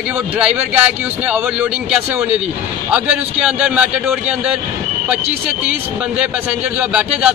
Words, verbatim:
कि वो ड्राइवर क्या है कि उसने ओवरलोडिंग कैसे होने दी। अगर उसके अंदर मेटाडोर के अंदर पच्चीस से तीस बंदे पैसेंजर जो बैठे जाते